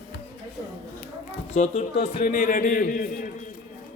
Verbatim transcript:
চতুর্থ শ্রেণী রেডি।